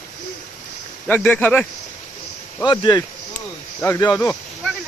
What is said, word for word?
Jak dia kare? Oh dia. Jak dia anu?